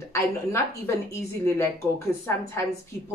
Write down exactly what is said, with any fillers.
I not even easily let go, because sometimes people